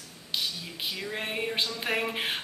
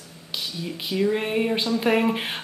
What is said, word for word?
Kirei or something.